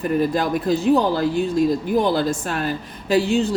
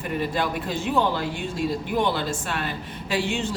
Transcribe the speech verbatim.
of the doubt, because you all are usually the, you all are the sign that usually